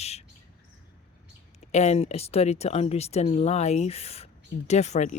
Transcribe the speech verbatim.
and started to understand life differently.